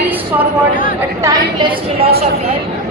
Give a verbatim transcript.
Carries forward a timeless philosophy